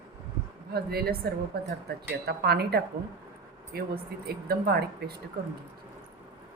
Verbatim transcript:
भाजलेल्या सर्व पदार्थाची आता पाणी टाकून व्यवस्थित एकदम बारीक पेस्ट करून घ्यायची.